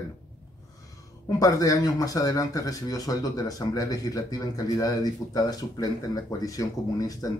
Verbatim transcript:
Un par de años más adelante recibió sueldos de la Asamblea Legislativa en calidad de diputada suplente en la coalición comunista en